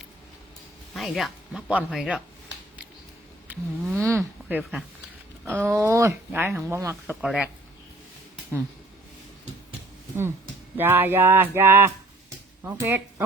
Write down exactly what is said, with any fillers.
มาอีกแล้วมาป้อนหอยแล้วอืมเครียดค่ะโอ้ยยายหังบ่มักช็อกโกแลตอืมอืมยายายาน้องเพชร